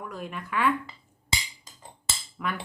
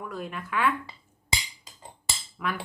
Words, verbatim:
เลยนะคะมัน